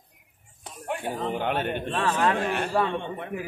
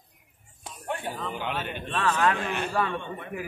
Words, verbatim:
ஒரு ஆளு ரெடி தான் அந்த